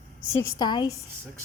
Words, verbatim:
Six ties? Six